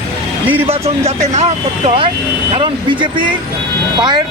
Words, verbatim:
নির্বাচন যাতে না করতে হয়, কারণ বিজেপি পায়ের